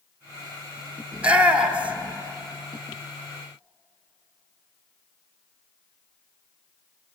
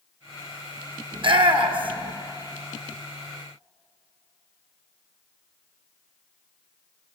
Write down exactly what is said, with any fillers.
(no speech)